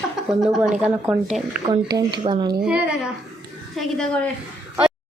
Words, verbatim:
বন্ধু বোন এখানে কন্টেন্ট কন্টেন্ট বানানি হ্যাঁ দেখা হ্যাঁ কি করে